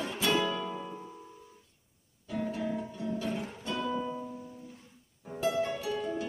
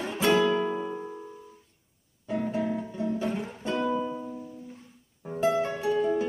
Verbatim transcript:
(no speech)